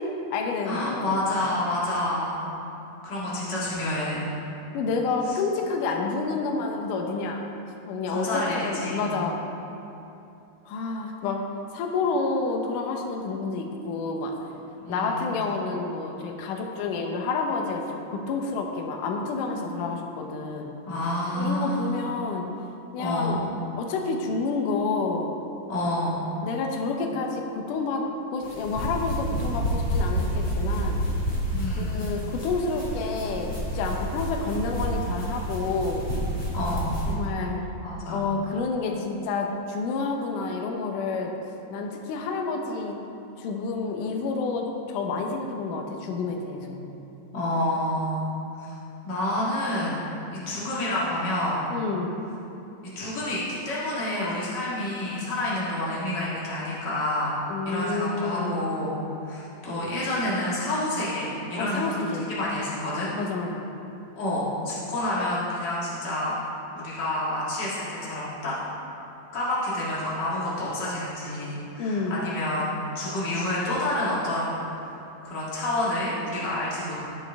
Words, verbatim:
알게 되는 아 거지. 맞아, 맞아. 그런 거 진짜 중요해. 근데 내가 끔찍하게 안 죽는 것만으로도 어디냐. 그냥 정살해야지. 맞아. 아, 막 사고로 돌아가시는 분들도 있고 막 나 같은 경우는 뭐 저희 가족 중에 우리 할아버지가 고통스럽게 막 암투병에서 돌아가셨거든. 이런 거 아. 보면 그냥 어. 어차피 죽는 거 어. 내가 저렇게까지 고통받고 싶, 뭐 할아버지도 고통받고 싶진 않았겠지만 그 고통스럽게 죽지 않고 평소에 건강관리 잘하고 어. 정말 맞아. 어 그러는 게 진짜 중요하구나 이런 거를 난 특히 할아버지 죽음 이후로 더 많이 생각해본 것 같아 죽음에 대해서. 어. 나는 이 죽음이라고 하면 음. 이 죽음이 있기 때문에 우리 삶이 살아있는 동안 의미가 있는 게 아닐까 이런 생각도 음. 하고 또 예전에는 사후세계 이런 어, 생각도 사후세계. 되게 많이 했었거든. 맞아. 어, 죽고 나면 그냥 진짜 우리가 마취했을 때처럼 딱 까맣게 되면서 아무것도 없어지는지 음. 아니면 죽음 이후에 또 다른 어떤 그런 차원을 우리가 알지 못